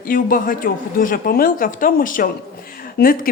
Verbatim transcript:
І у багатьох дуже помилка в тому, що нитки